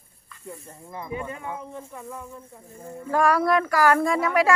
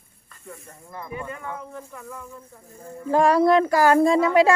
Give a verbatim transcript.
เดี๋ยวเราเอาเงินก่อนรอเงินก่อนรอเงินก่อนเงินยังไม่ได้